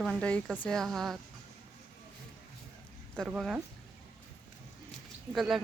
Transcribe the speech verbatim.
मंडळी कसे आहात? तर बघा गला